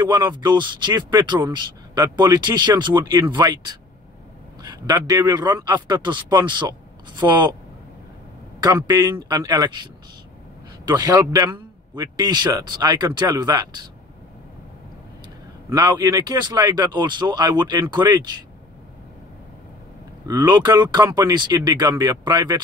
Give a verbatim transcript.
one of those chief patrons that politicians would invite, that they will run after to sponsor for campaign and elections, to help them with t-shirts. I can tell you that. Now, in a case like that also, I would encourage local companies in the Gambia, private